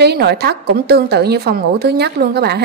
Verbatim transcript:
trí nội thất cũng tương tự như phòng ngủ thứ nhất luôn các bạn.